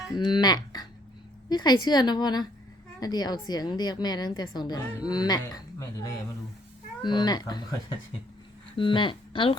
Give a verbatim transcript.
แม่ไม่ใครเชื่อนะพ่อนะนาเดียออกเสียงเรียกแม่ตั้งแต่สองเดือนแม่แม่หรือแม่ไม่รู้แม่แม่เอาลูก